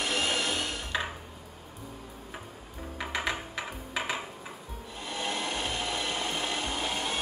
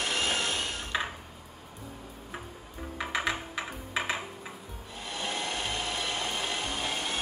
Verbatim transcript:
(no speech)